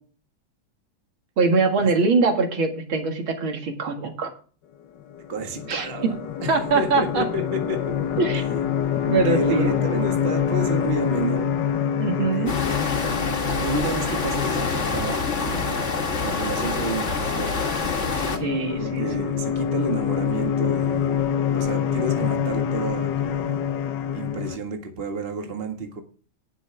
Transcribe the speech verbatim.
Hoy me voy a poner linda porque pues, tengo cita con el psicólogo. Con el psicólogo. Pero sí. También está, puede ser muy ameno. Uh-huh. Sí, sí, sí. Se quita el enamoramiento. O sea, tienes que matar toda impresión de que puede haber algo romántico.